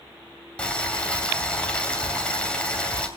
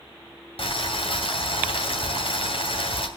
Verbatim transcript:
(no speech)